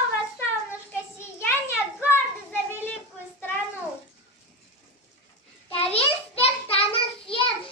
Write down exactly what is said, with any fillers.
Солнышко сияние, гордо за великую страну. Я весь свет стану свет,